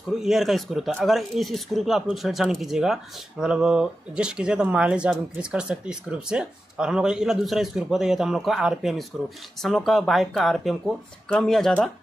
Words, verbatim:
Screw year का screw था। अगर इस स्क्रू को आप लोग छेड़छाड़ कीजिएगा, मतलब एडजस्ट कीजिएगा, तो माइलेज आप इंक्रीज कर सकते हैं स्क्रू से। और हम लोग का ये दूसरा स्क्रू होता है, ये तो हम लोग का आरपीएम स्क्रू, हम लोग का बाइक का आरपीएम को कम या ज़्यादा